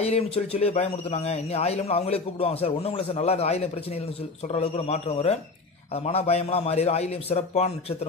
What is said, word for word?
ஆயிலம்னு சொல்லி சொல்லி பயமுறுத்துனாங்க. இன்னும் ஆயிலம்னு அவங்களே கூப்பிடுவாங்க சார், ஒன்றும் இல்லை சார், நல்லா ஆயிலம் பிரச்சனை இல்லைன்னு சொல் சொல்கிற அளவுக்கு ஒரு மாற்றம் வரும். அது மன பயமெல்லாம் மாறிடும். ஆயிலம் சிறப்பான நட்சத்திரம்.